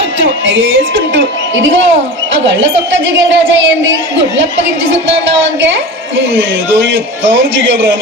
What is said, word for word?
ఎగేసుకుంటూ ఇదిగో ఆ గళ్ళ సొక్క జిగేల్ రాజా ఏంది గుడ్లప్పగించి చూస్తున్నావు అంకే ఏదో ఇస్తాం జిగేల్ రా